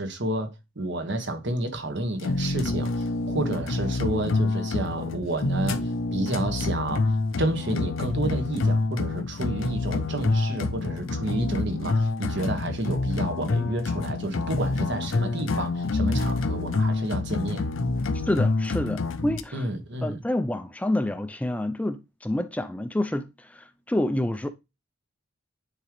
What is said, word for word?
是说我呢想跟你讨论一点事情，或者是说就是像我呢比较想征询你更多的意见，或者是出于一种正式，或者是出于一种礼貌，你觉得还是有必要我们约出来，就是不管是在什么地方什么场合，我们还是要见面。是的，是的，因为、嗯嗯、呃，在网上的聊天啊，就怎么讲呢？就是就有时